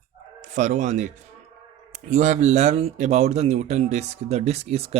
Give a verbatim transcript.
furrow on it. You have learned about the Newton disk. The disk is